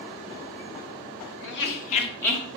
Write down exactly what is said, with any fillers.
(no speech)